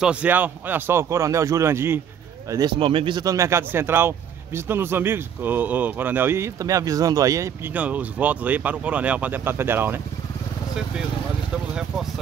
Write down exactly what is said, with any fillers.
social. Olha só o Coronel Jurandir, nesse momento, visitando o Mercado Central, visitando os amigos, o, o Coronel, e também avisando aí, pedindo os votos aí para o Coronel, para o deputado federal, né? Com certeza, nós estamos reforçando.